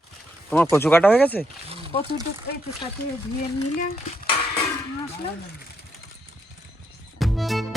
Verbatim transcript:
তোমার কচু কাটা হয়ে গেছে? কচুটুকু এই তো কাটে ধুয়ে নিলে আসলাম।